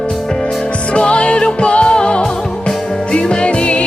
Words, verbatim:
свою любов ти мені